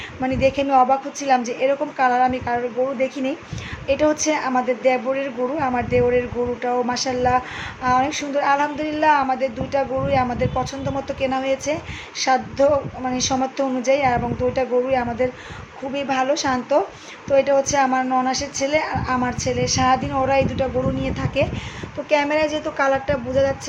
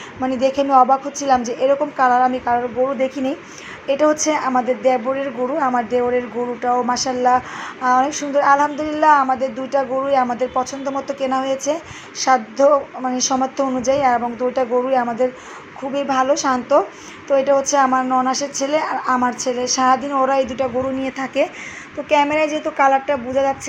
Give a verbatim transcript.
মানে দেখে আমি অবাক হচ্ছিলাম যে এরকম কালার আমি কারোর গরু দেখিনি। এটা হচ্ছে আমাদের দেবরের গরু, আমার দেওরের গরুটাও মাশাল্লাহ অনেক সুন্দর। আলহামদুলিল্লাহ আমাদের দুইটা গরুই আমাদের পছন্দ মতো কেনা হয়েছে, সাধ্য মানে সামর্থ্য অনুযায়ী, এবং দুইটা গরুই আমাদের খুবই ভালো শান্ত। তো এটা হচ্ছে আমার ননাসের ছেলে আর আমার ছেলে, সারাদিন ওরা এই দুটো গরু নিয়ে থাকে। তো ক্যামেরায় যেহেতু কালারটা বোঝা যাচ্ছে